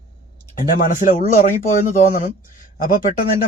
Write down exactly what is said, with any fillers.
എൻ്റെ മനസ്സിലെ ഉള്ളിറങ്ങിപ്പോയെന്ന് തോന്നണം. അപ്പോൾ പെട്ടെന്ന് എൻ്റെ